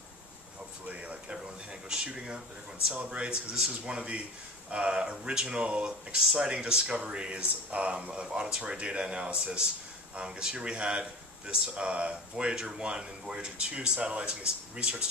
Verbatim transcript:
Hopefully, like everyone goes shooting up and everyone celebrates, because this is one of the uh, original exciting discoveries um, of auditory data analysis. Because um, here we had this uh, Voyager one and Voyager two satellites and these research